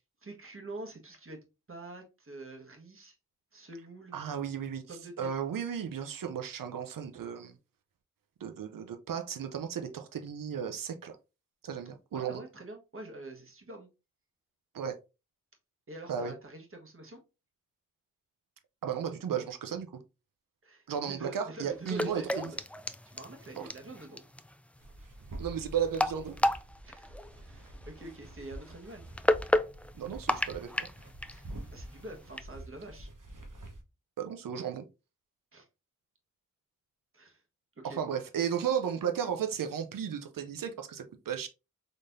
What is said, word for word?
Féculent, c'est tout ce qui va être pâtes, heu, riz, semoule, Ah oui, oui, oui. pommes de terre. Heu, oui, oui, bien sûr, moi je suis un grand fan de de de de de pâtes et notamment, tu sais, les tortellini, heu, secs là, ça j'aime bien, au Ouais, ouais, jambon. très bien. Ouais, je heu, c'est super bon. Ouais, Et alors, bah tu oui. as tu as réduit ta consommation? Ah bah non, pas du tout, bah je mange que ça du coup. Genre dans Mais mon ça mais placard, ça il y a fait toujours des uniquement des trucs comme ça. tu me ramènes, tu avec de la viande dedans. Non mais c'est pas la même viande. OK, OK, c'est un autre animal? Non, non, c'est juste pas la même viande. Bah, c'est du bœuf, enfin ça reste de la vache. Bah non, c'est au jambon. OK. Enfin bref. Et donc non, non, dans mon placard en fait c'est rempli de tortellini secs parce que ça coûte pas ch